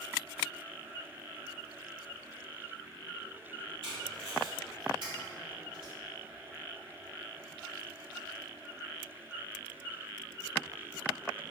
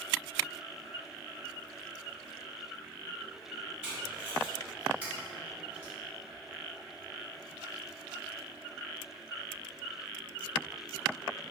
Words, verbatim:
(no speech)